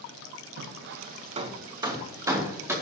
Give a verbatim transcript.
(no speech)